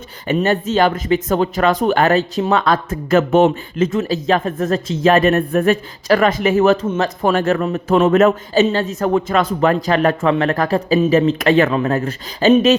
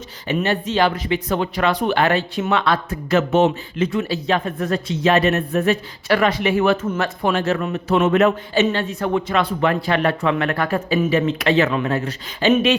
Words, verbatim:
እነዚህ የአብርሽ ቤተሰቦች ራሱ አራይቺማ አትገባውም ልጁን እያፈዘዘች እያደነዘዘች ጭራሽ ለህይወቱ መጥፎ ነገር ነው የምትሆነው ብለው እነዚህ ሰዎች ራሱ ባንቺ ያላችሁ አመለካከት እንደሚቀየር ነው ምነግርሽ እንዴ